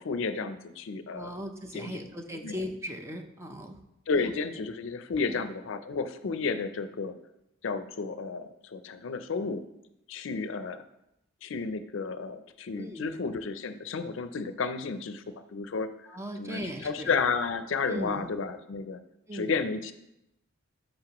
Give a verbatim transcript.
副业这样子去呃哦，自己还有做点兼职，哦，这对，样。兼职就是一些副业这样子的话，通过副业的这个叫做呃所产生的收入，去呃去那个呃去支嗯，付就是现生活中自己的刚性支出吧，比如说哦，什么这去超市也是，啊、加油啊，嗯，对吧？那个水嗯。电煤气